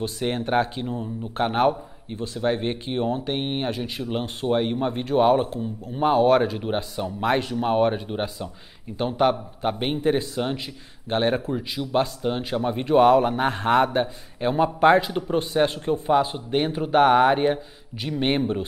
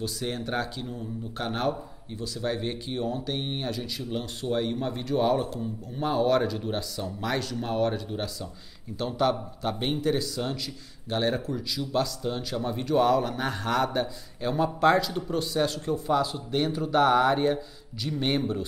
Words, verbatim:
você entrar aqui no, no canal e você vai ver que ontem a gente lançou aí uma videoaula com uma hora de duração, mais de uma hora de duração. Então tá, tá bem interessante, a galera curtiu bastante, é uma videoaula narrada, é uma parte do processo que eu faço dentro da área de membros.